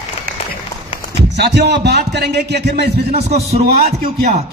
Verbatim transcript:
साथियों, अब बात करेंगे कि आखिर मैं इस बिजनेस को शुरुआत क्यों किया।